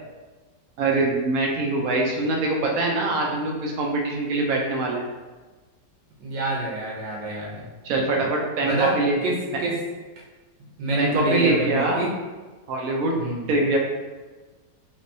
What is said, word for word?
अरे मैं ठीक हूँ भाई। सुनना, तेरे को पता है ना आज हम लोग किस कंपटीशन के लिए बैठने वाले हैं? याद है यार, याद है, याद है। चल फटाफट पेन बता। कॉपी ले। किस किस मैंने पेन तो कॉपी ले लिया लेके पेन आ। कॉपी। हॉलीवुड हम्म। ट्रिविया।